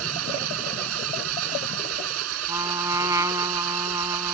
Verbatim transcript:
(no speech)